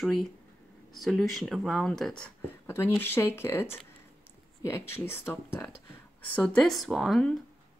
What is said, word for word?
solution around it. But when you shake it, you actually stop that. So this one